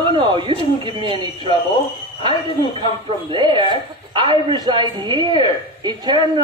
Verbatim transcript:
No, no, you didn't give me any trouble. I didn't come from there. I reside here, eternal.